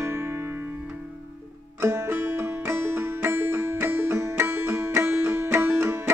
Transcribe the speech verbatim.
(no speech)